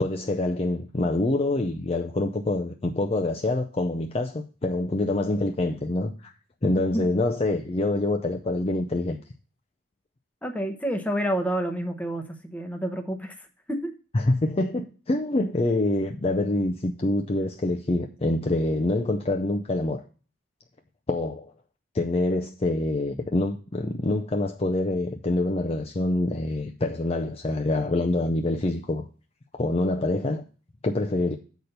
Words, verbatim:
puede ser alguien maduro y, y a lo mejor un poco, un poco agraciado, como mi caso, pero un poquito más inteligente, ¿no? Entonces, no sé, yo, yo votaría por alguien inteligente. Ok, sí, yo hubiera votado lo mismo que vos, así que no te preocupes. Eh, a ver, y si tú tuvieras que elegir entre no encontrar nunca el amor o tener este, nu- nunca más poder eh, tener una relación eh, personal, o sea, ya hablando a nivel físico con una pareja, ¿qué preferirías?